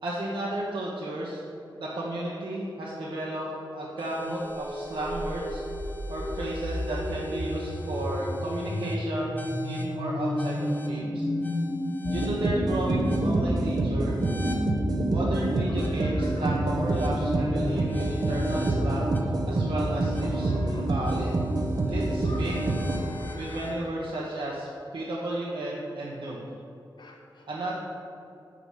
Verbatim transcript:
As in other cultures, the community has developed a gamut of slang words or phrases that can be used for communication in or outside of games. Due to their growing online nature, modern video games slang overlaps heavily with internal slang as well as lips, uh, lit, lit speak with many words such as P W N and Doom. Another